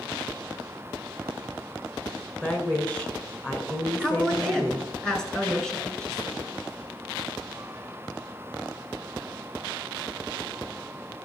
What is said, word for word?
But I wish I only How will it end? Asked Alyosha.